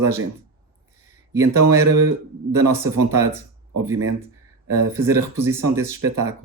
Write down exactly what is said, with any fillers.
a gente. E então era da nossa vontade, obviamente, fazer a reposição desse espetáculo.